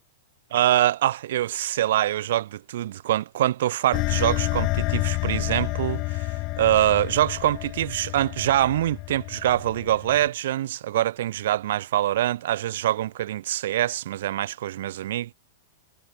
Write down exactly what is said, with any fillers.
Ah, ah, eu sei lá, eu jogo de tudo. Quando quando estou farto de jogos competitivos, por exemplo, ah, jogos competitivos, antes, já há muito tempo jogava League of Legends, agora tenho jogado mais Valorant. Às vezes jogo um bocadinho de C S, mas é mais com os meus amigos.